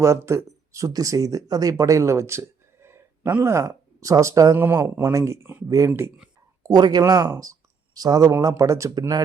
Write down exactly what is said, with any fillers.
வார்த்து சுத்தி செய்து அதை படையில் வச்சு நல்லா சாஷ்டாங்கமாக வணங்கி வேண்டி கூரைக்கெல்லாம் சாதமெல்லாம் படைச்ச பின்னாடி